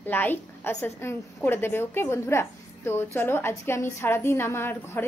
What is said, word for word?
Like আর করে দেবে, ওকে বন্ধুরা। তো চলো আজকে আমি সারাদিন আমার ঘরে